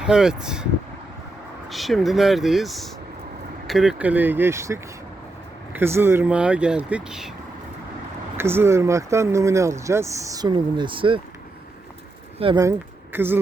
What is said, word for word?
Evet. Şimdi neredeyiz? Kırıkkale'yi geçtik. Kızılırmak'a geldik. Kızılırmak'tan numune alacağız. Su numunesi. Hemen Kızıl